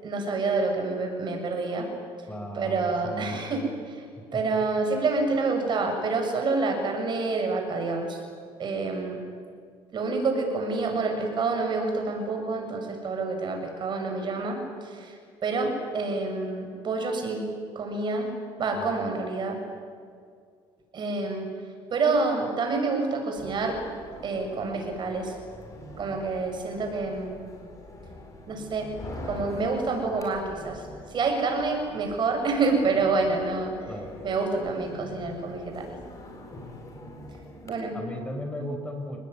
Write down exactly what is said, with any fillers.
no sabía de lo que me me perdía, pero Claro, sí. pero simplemente no me gustaba, pero solo la carne de vaca, digamos. Em, lo único que comía, bueno, el pescado no me gusta tampoco, entonces todo lo que tenga pescado no me llama, pero, em, pollo sí comía, va, como en realidad. Em, pero también me gusta cocinar, eh, con vegetales, como que siento que, no sé, como me gusta un poco más quizás. Si hay carne, mejor, pero bueno, no, Claro. me gusta también cocinar con vegetales. Bueno, A mí también me gusta mucho.